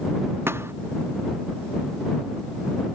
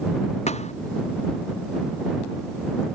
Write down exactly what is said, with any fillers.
(no speech)